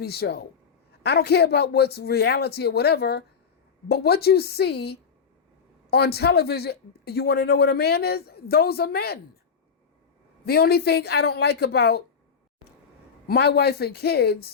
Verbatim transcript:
show. I don't care about what's reality or whatever, but what you see on television, you want to know what a man is? Those are men. The only thing I don't like about my wife and kids